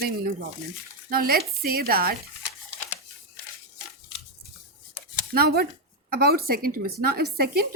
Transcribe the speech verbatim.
immunoglobulin. Now let's say that, now what about second trimester? Now if second